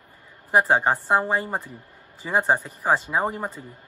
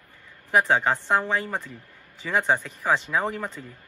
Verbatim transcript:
くがつは月山ワイン祭り、じゅうがつは関川品織祭り、